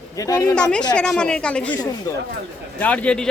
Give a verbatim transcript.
কম দামে সেরা মানের কালেকশন, সুন্দর। যার যে